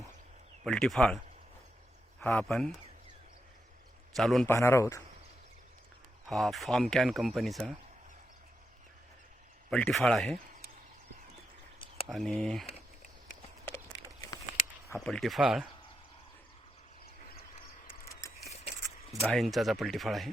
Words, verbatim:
पलटीफाळ हा आपण चालवून पाहणार आहोत। हा फार्मकॅन कंपनीचा पलटीफाळ आहे आणि हा पलटीफाळ दहा इंचाचा पलटीफाळ आहे।